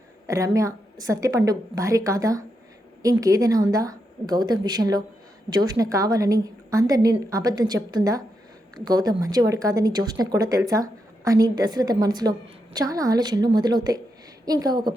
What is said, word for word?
రమ్య సత్యపండు భార్య కాదా? ఇంకేదైనా ఉందా? గౌతమ్ విషయంలో జోష్న కావాలని అందరినీ అబద్ధం చెప్తుందా? గౌతమ్ మంచివాడు కాదని జోష్నకు కూడా తెలుసా అని దశరథ మనసులో చాలా ఆలోచనలు మొదలవుతాయి. ఇంకా ఒక